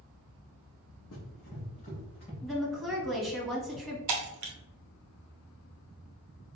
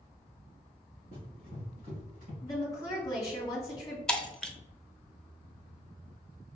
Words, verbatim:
The McClure Glacier once attributed